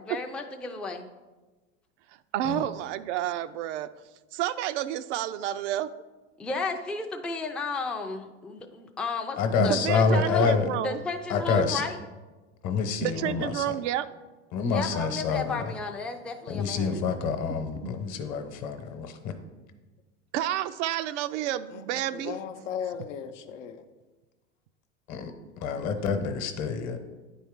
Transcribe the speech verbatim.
Very much the giveaway. Oh my God, bruh. Somebody gonna get Solid out of there. Yes, he used to be in um um what's I got the Solid room. The trenches room, right? Let me see. The trenches room, yep. Where my yeah, I remember that, Barbiana. That's definitely let me a see man. If I can um let me see if I can find that. Call Silent over here, Bambi. Nah, let that nigga stay yet.